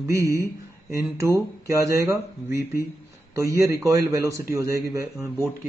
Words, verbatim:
B into क्या आ जाएगा VP. तो ये रिकॉइल वेलोसिटी हो जाएगी बोट की।